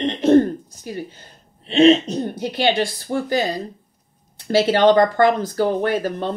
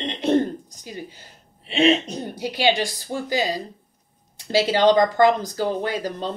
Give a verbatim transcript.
excuse me, he can't just swoop in, making all of our problems go away the moment